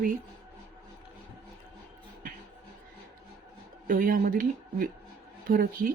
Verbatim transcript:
यामधील फरक ही